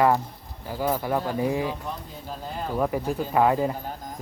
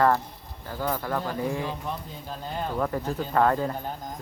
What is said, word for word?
แล้วก็สำหรับวันนี้ถือว่าเป็นชุดสุดท้ายด้วยนะ